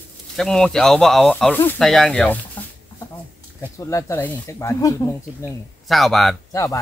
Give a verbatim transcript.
จักโมจะเอาบ่เอาเอาใส่ย่างเดียวกระสุดละเท่าไหร่นี่สักบาทชุดหนึ่งชุดหนึ่งเก้าบาทเก้าบาท